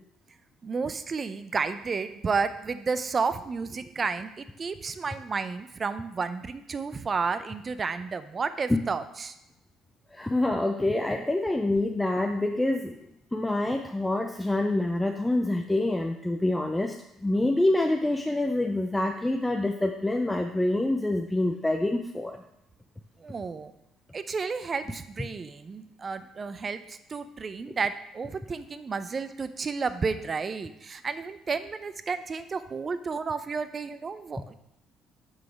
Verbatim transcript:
Mostly guided, but with the soft music kind, it keeps my mind from wandering too far into random what if thoughts. Okay, I think I need that because my thoughts run marathons at a m, to be honest. Maybe meditation is exactly the discipline my brains has been begging for. Oh, it really helps brain, uh, uh, helps to train that overthinking muscle to chill a bit, right? And even ten minutes can change the whole tone of your day, you know.